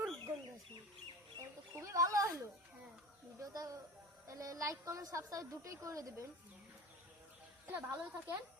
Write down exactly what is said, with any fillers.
তো খুবই ভালো হলো। হ্যাঁ, ভিডিওটা তাহলে লাইক কমেন্ট সাবস্ক্রাইব দুটোই করে দেবেন। তাহলে ভালোই থাকেন।